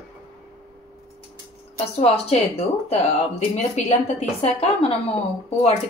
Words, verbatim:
first wash చేయొద్దు, దీని మీద పిల్ అంతా తీసాక మనము పువ్వు వాటి